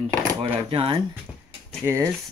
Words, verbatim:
And what I've done is